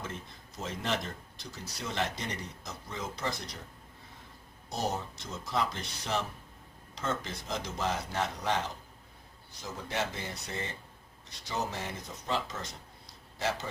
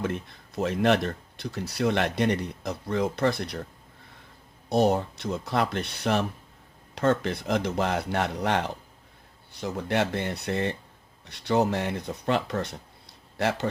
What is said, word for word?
for another to conceal the identity of real personager, or to accomplish some purpose otherwise not allowed. So with that being said, a straw man is a front person. That person